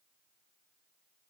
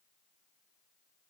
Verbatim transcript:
(no speech)